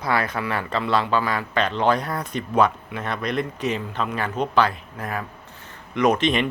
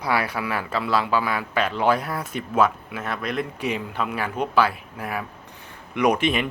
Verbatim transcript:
พายขนาดกำลังประมาณแปดร้อยห้าสิบวัตต์นะครับไว้เล่นเกมทำงานทั่วไปนะครับโหลดที่เห็น